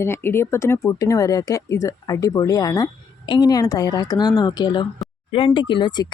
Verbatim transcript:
പിന്നെ ഇടിയപ്പത്തിന് പുട്ടിന് വരെയൊക്കെ ഇത് അടിപൊളിയാണ്. എങ്ങനെയാണ് തയ്യാറാക്കുന്നതെന്ന് നോക്കിയാലോ. രണ്ട് കിലോ ചിക്കൻ